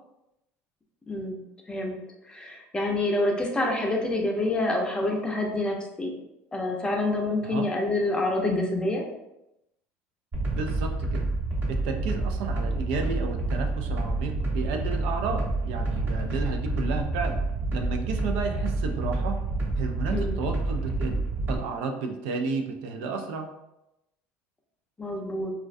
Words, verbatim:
إمم، فهمت. يعني لو ركّزت على الحاجات الإيجابية أو حاولت أهدّي نَفْسي، آآ فعلًا ده ممكن أها، يقلل الأعراض الجسدية؟ بالضبط كده. التركيز أصلًا على الإيجابي أو التنفس العميق بيقلل الأعراض، يعني بيقللها دي كلها فعلًا. لمّا الجسم بقى يحس براحة، هرمونات إمم، التوتر بتقل، فالأعراض بالتالي بتهدى أسرع. مضبوط.